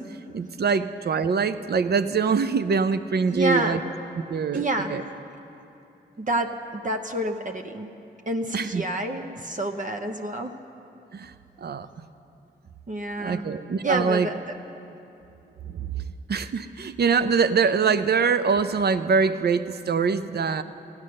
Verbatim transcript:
It's like Twilight. Like that's the only the only cringy Yeah, like computer. yeah, Okay. that that sort of editing and C G I so bad as well. Oh, Yeah, okay. yeah, No, but like the, you know, th- th- there like there are also like very great stories that